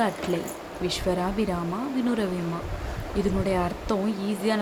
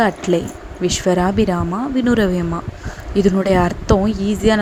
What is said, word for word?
அட்லை விஸ்வராபிராமா வினுரவேமா. இதனுடைய அர்த்தம் ஈஸியாக